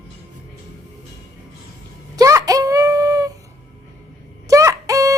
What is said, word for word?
จ๊ะเอ